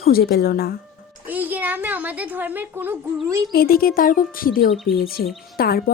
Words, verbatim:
খুঁজে পেল না। এই গ্রামে আমাদের ধর্মের কোনো গুরুই। এদিকে তার খুব খিদেও পেয়েছে। তারপর